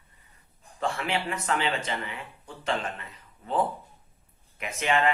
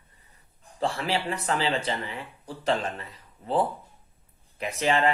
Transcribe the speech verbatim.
तो हमें अपना समय बचाना है, उत्तर लाना है। वो कैसे आ रहा है?